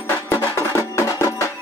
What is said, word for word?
(no speech)